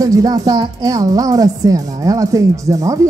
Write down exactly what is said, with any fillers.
A candidata é a Laura Sena. Ela tem dezenove anos.